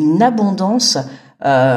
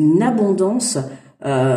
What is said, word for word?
une abondance euh,